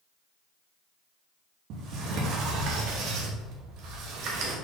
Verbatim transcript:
(no speech)